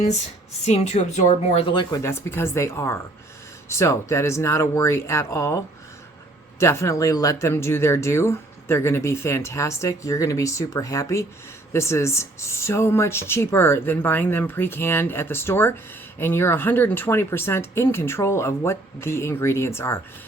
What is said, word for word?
seem to absorb more of the liquid. That's because they are. So that is not a worry at all. Definitely let them do their due. They're going to be fantastic. You're going to be super happy. This is so much cheaper than buying them pre-canned at the store, and you're one hundred twenty percent in control of what the ingredients are.